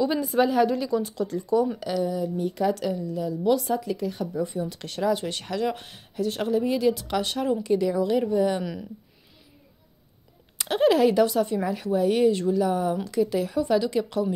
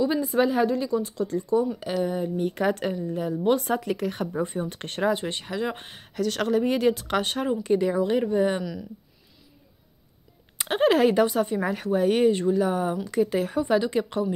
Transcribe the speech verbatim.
وبالنسبه لهادو اللي كنت قلت لكم آه الميكات البولصات اللي كيخبعوا فيهم تقشرات ولا شي حاجه، حيت اغلبيه ديال التقاشر هم كيضيعوا غير ب غير هيدا وصافي مع الحوايج ولا كيطيحوا، فهادو كيبقاو